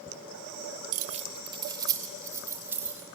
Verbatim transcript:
(no speech)